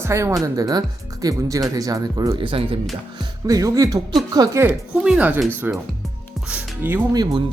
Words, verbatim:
사용하는 데는 크게 문제가 되지 않을 걸로 예상이 됩니다. 근데 여기 독특하게 홈이 나져 있어요. 이 홈이 뭔지